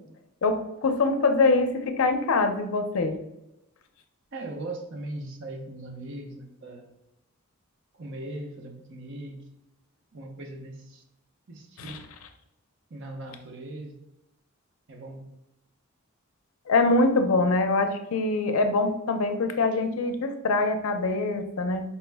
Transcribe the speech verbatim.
Eu costumo fazer isso e ficar em casa, e você? É, eu gosto também de sair com os amigos, né, pra comer, fazer um piquenique, uma coisa desse, desse tipo, ir na natureza, é bom. É muito bom, né? Eu acho que é bom também porque a gente distrai a cabeça, né?